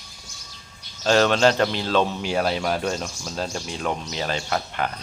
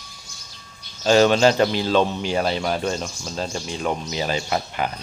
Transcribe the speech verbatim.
เออมันน่าจะมีลมมีอะไรมาด้วยเนาะมันน่าจะมีลมมีอะไรพัดผ่าน